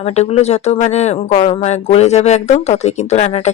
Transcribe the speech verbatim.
টমেটোগুলো যত মানে মানে গলে যাবে একদম ততই কিন্তু রান্নাটা